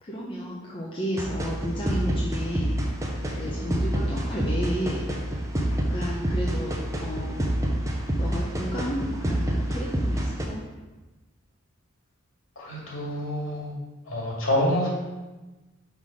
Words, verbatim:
그러면 거기에서 등장인물 중에 그 정들과 떡할 외에 약간 그래도 어 너가 공감할 만한 캐릭터가 있었어? 그래도 어 정우?